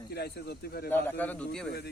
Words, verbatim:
কি রাইসে জতি ফেরে ডাক্তারে দুটিয়ে